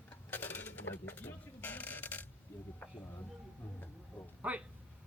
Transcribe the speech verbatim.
여기 여기 피만. 응. 어. 하이.